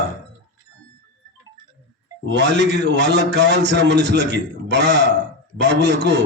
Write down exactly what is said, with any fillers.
వాళ్ళకి వాళ్ళకి కావాల్సిన మనుషులకి బడా బాబులకు